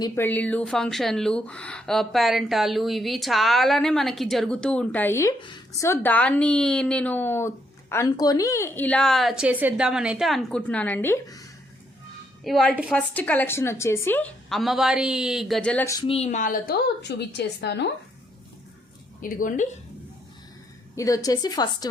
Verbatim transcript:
ఈ పెళ్ళిళ్ళు, ఫంక్షన్లు, పేరెంటాలు ఇవి చాలానే మనకి జరుగుతూ ఉంటాయి. సో దాన్ని నేను అనుకొని ఇలా చేసేద్దామని అయితే అనుకుంటున్నానండి. ఇవాళ ఫస్ట్ కలెక్షన్ వచ్చేసి అమ్మవారి గజలక్ష్మి మాలతో చూపించేస్తాను. ఇదిగోండి, ఇది వచ్చేసి ఫస్ట్